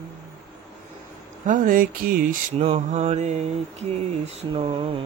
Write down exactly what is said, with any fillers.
Hare Krishna Hare Krishna